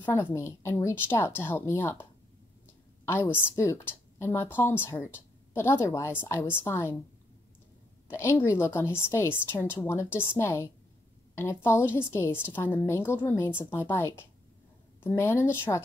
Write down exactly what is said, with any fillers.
in front of me and reached out to help me up. I was spooked, and my palms hurt, but otherwise I was fine. The angry look on his face turned to one of dismay, and I followed his gaze to find the mangled remains of my bike. The man in the truck